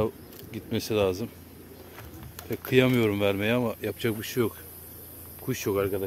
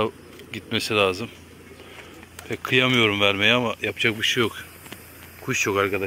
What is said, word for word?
Gitmesi lazım. Pek kıyamıyorum vermeye ama yapacak bir şey yok. Kuş yok arkadaşlar.